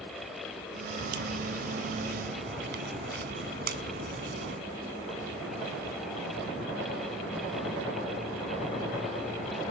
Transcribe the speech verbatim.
(no speech)